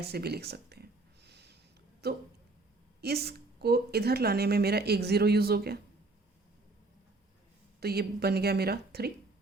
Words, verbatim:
ऐसे भी लिख सकते हैं। तो इसको इधर लाने में मेरा एक ज़ीरो यूज़ हो गया, तो ये बन गया मेरा थ्री।